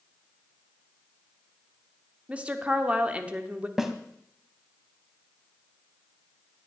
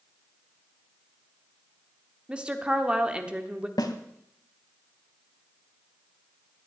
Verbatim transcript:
Mister Carlyle entered and with